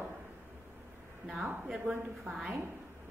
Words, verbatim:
Now we are going to find